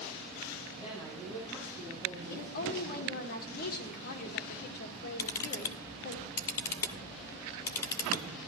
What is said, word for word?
It's only when your imagination conjures up a picture of playing the series.